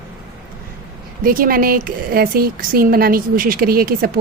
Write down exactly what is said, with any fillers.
देखिए मैंने एक ऐसी सीन बनाने की कोशिश करी है कि सपोज